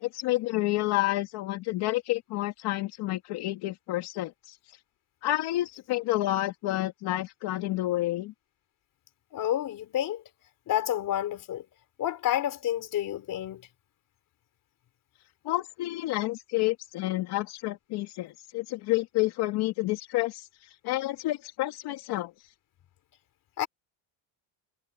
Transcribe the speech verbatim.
It's made me realize I want to dedicate more time to my creative pursuits. I used to paint a lot, but life got in the way. Oh, you paint? That's a wonderful. What kind of things do you paint? Mostly landscapes and abstract pieces. It's a great way for me to distress and to express myself.